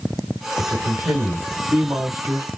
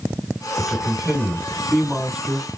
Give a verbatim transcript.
To continue, Seamaster